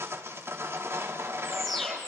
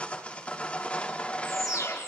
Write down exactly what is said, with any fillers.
(no speech)